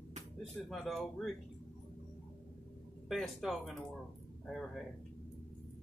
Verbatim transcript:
This is my dog, Ricky. Best dog in the world I ever had.